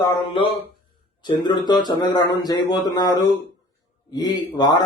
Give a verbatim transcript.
స్థానంలో చంద్రుడితో చంద్రగ్రహణం చేయబోతున్నారు. ఈ వారం